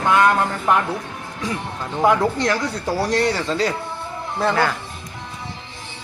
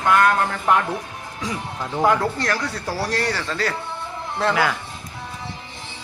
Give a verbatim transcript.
ปลามันเป็นปลาดุกปลาดุกนี่ยังคือสิโตงี้แต่สันดิแม่นะ